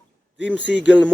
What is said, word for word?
Dream Seagull